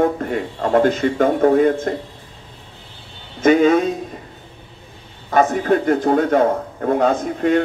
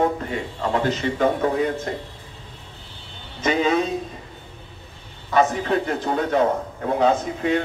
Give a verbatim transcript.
মধ্যে আমাদের সিদ্ধান্ত হয়েছে যে এই আসিফের যে চলে যাওয়া এবং আসিফের